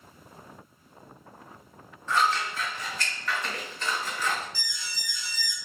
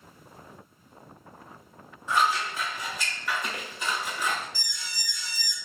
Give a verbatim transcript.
(no speech)